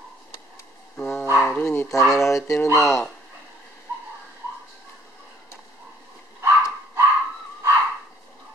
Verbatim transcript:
あー、ルーに食べられてるな。